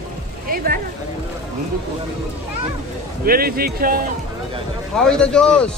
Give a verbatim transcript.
Very sick. How is the juice?